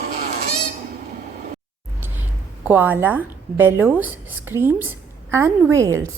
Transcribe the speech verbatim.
Koala bellows, screams and wails.